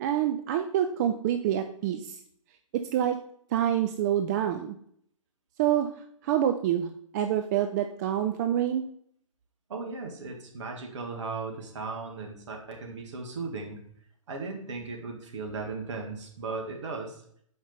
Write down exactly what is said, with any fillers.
and I feel completely at peace. It's like time slowed down. So, how about you? Ever felt that calm from rain? Oh, yes, it's magical how the sound and sight can be so soothing. I didn't think it would feel that intense, but it does.